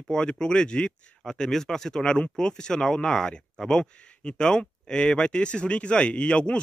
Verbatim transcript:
pode progredir até mesmo para se tornar um profissional na área, tá bom? Então, é, vai ter esses links aí e alguns